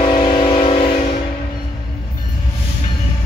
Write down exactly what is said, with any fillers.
(no speech)